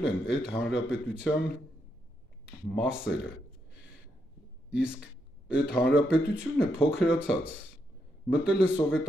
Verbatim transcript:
են այդ հանրապետության մասերը, իսկ այդ հանրապետությունը փոքրացած մտել է սովետ